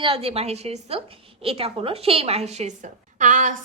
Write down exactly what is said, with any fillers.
যে মাহেশের সিল্ক, এটা হলো সেই মাহেশের সিল্ক।